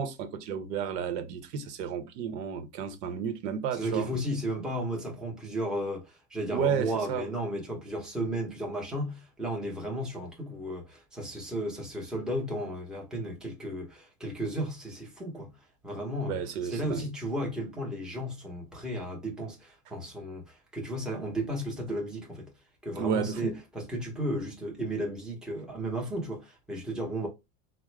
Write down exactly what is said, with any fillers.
Enfin, quand il a ouvert la, la billetterie, ça s'est rempli en quinze vingt minutes, même pas, C'est tu ça qui est fou vois. aussi, c'est même pas en mode ça prend plusieurs, euh, j'allais dire un Ouais, c'est mois, mais ça. non, mais tu vois, plusieurs semaines, plusieurs machins. Là, on est vraiment sur un truc où euh, ça se, se- ça se sold out en euh, à peine quelques, quelques heures, c'est c'est fou, quoi. Vraiment, euh, Ben, c'est c'est là c'est aussi dingue. que tu vois à quel point les gens sont prêts à dépenser, enfin, sont, que tu vois, ça, on dépasse le stade de la musique, en fait. Que vraiment, Ouais, de c'est, fou. parce que tu peux juste aimer la musique, euh, même à fond, tu vois, mais je te dire, bon, bah,